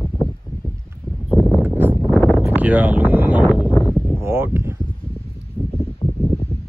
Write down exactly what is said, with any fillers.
Aqui é a Luma, o, o Rock.